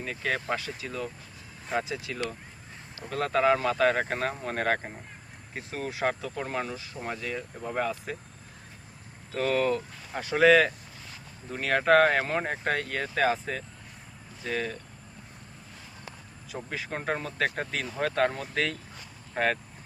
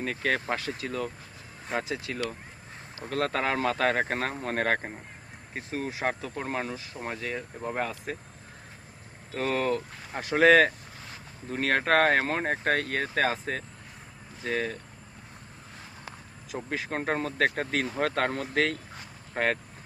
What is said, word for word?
অনেকে পাশে ছিল, কাছে ছিল, ওগুলা তারা আর মাথায় রাখে না, মনে রাখে না। কিছু স্বার্থপর মানুষ সমাজে এভাবে আছে। তো আসলে দুনিয়াটা এমন একটা ইয়েতে আছে যে চব্বিশ ঘন্টার মধ্যে একটা দিন হয়, তার মধ্যেই প্রায়